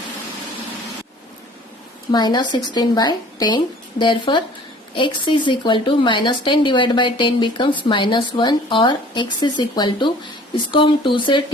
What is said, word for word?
minus sixteen by ten. Therefore x is equal to minus ten divided by ten becomes minus one, or x is equal to, इसको हम to से